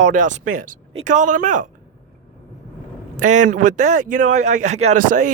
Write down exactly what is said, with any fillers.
called out Spence. He calling him out. And with that, you know, I, I, I got to say,